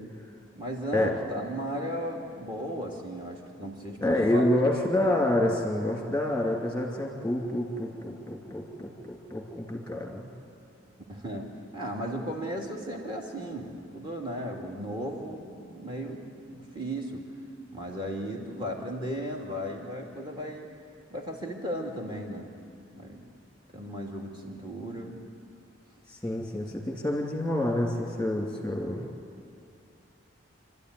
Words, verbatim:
Mas é, tu É, tá numa área boa, assim, eu acho que tu não precisa de é, eu preocupar. gosto da área, assim, eu gosto da área, apesar de ser um pouco, pouco, pouco, pouco, pouco, pouco, pouco, pouco, pouco complicado. Ah, mas o começo sempre é assim, tudo, né? O novo, meio difícil. Mas aí tu vai aprendendo, vai, vai, a coisa vai, vai facilitando também, né? Vai tendo mais jogo de cintura. Sim, sim, você tem que saber desenrolar, né, assim, seu, seu,